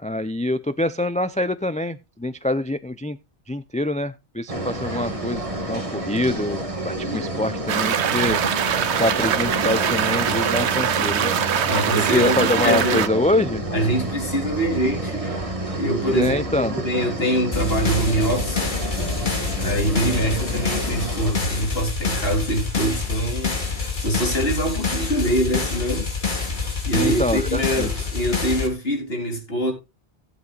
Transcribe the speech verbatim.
Aí eu tô pensando na saída também. Dentro de casa o dia, o dia, o dia inteiro, né? Ver se eu faço alguma coisa, dar uma corrida, ou pratico um esporte também, porque ficar preso dentro de casa também, às vezes dá uma canseira, né? Você ia fazer alguma coisa hoje? A gente precisa ver gente. Eu, por exemplo, é, então. eu, tenho, eu tenho um trabalho home office, aí me mexe, eu tenho uma esposa, eu não posso ter em casa o tempo todo, senão eu socializar um pouquinho também, né? Senão... E aí então, eu tenho, meu, eu tenho meu filho, tenho minha esposa,